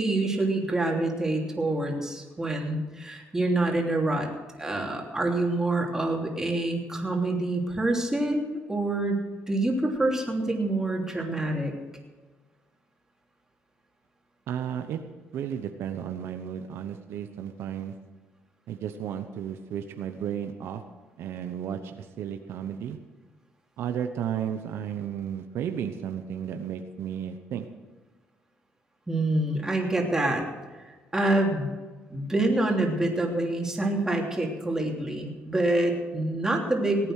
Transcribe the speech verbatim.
you usually gravitate towards when you're not in a rut? Uh, are you more of a comedy person or do you prefer something more dramatic? Uh, it really depends on my mood, honestly. Sometimes I just want to switch my brain off and watch a silly comedy. Other times I'm craving something that makes me think. Hmm, I get that. I've been on a bit of a sci fi kick lately, but not the big